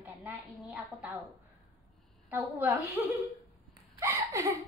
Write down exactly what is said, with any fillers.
karena ini aku tahu tahu uang.